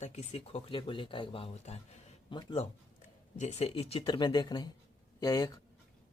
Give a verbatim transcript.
तक किसी खोखले गोले का एक भाव होता है। मतलब जैसे इस चित्र में देख रहे हैं, यह एक